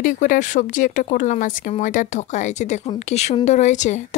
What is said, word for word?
Ready করে সবজি একটা করলাম আজকে ময়দার ধোকা। এই যে দেখুন কি সুন্দর হয়েছে।